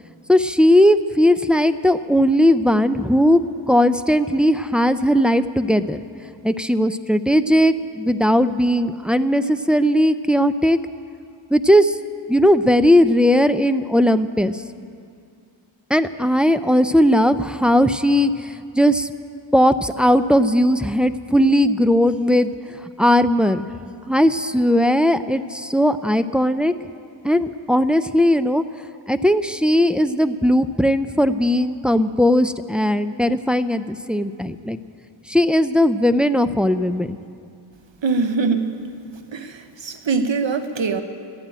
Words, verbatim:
So she feels like the only one who constantly has her life together. Like she was strategic without being unnecessarily chaotic, which is, you know, very rare in Olympus. And I also love how she just pops out of Zeus' head fully grown with armor. I swear it's so iconic. And honestly, you know, I think she is the blueprint for being composed and terrifying at the same time. Like, she is the women of all women. Speaking of chaos.